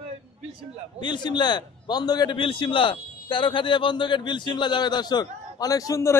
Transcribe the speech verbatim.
বিল সিমলা বন্ধ গেট বিল সিমলা তেরো খাদিয়া বন্ধ গেট বিল সিমলা যাবে দর্শক অনেক সুন্দর